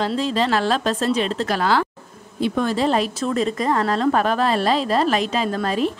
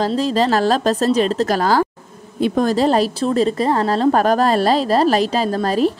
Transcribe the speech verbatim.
வந்து இதை நல்லா பிசைஞ்சு எடுத்துக்கலாம். இப்போ இதே லைட் சூடு இருக்குது, ஆனாலும் பரவாயில்ல. இதை லைட்டாக இந்த மாதிரி